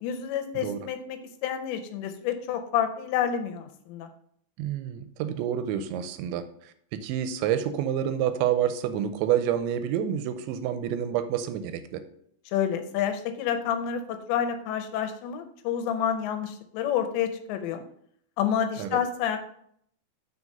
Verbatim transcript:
Yüz yüze teslim Doğru. etmek isteyenler için de süreç çok farklı ilerlemiyor aslında. Hımm, tabii doğru diyorsun aslında. Peki sayaç okumalarında hata varsa bunu kolayca anlayabiliyor muyuz yoksa uzman birinin bakması mı gerekli? Şöyle, sayaçtaki rakamları faturayla karşılaştırmak çoğu zaman yanlışlıkları ortaya çıkarıyor. Ama dijital Evet. saya